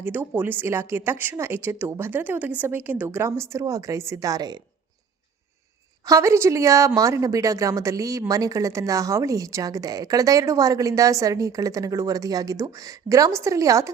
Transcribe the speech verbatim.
ಆಗಿದ್ದು ಪೊಲೀಸ್ ಇಲಾಖೆ ತಕ್ಷಣ ಎಚ್ಚೆತ್ತು ಭದ್ರತೆ ಒದಗಿಸಬೇಕೆಂದು ಗ್ರಾಮಸ್ಥರು ಆಗ್ರಹಿಸಿದ್ದಾರೆ. ಹಾವೇರಿ ಜಿಲ್ಲೆಯ ಮಾರನಬೀಡ ಗ್ರಾಮದಲ್ಲಿ ಮನೆ ಕಳ್ಳತನ ಹಾವಳಿ ಹೆಚ್ಚಾಗಿದೆ. ಕಳೆದ ಎರಡು ವಾರಗಳಿಂದ ಸರಣಿ ಕಳ್ಳತನಗಳು ವರದಿಯಾಗಿದ್ದು ಗ್ರಾಮಸ್ಥರಲ್ಲಿ ಆತಂಕ